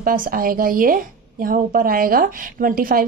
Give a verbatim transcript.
पास आएगा ये यहाँ ऊपर आएगा ट्वेंटी फाइव